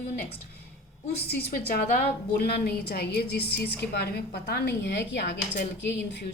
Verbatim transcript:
next, उस चीज़ पे ज़्यादा बोलना नहीं चाहिए जिस चीज़ के बारे में पता नहीं है कि आगे चल के इन फ्यूचर